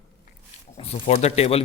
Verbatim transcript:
So for the table